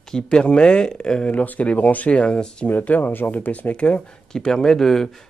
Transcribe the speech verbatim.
qui permet, euh, lorsqu'elle est branchée à un stimulateur, un genre de pacemaker, qui permet de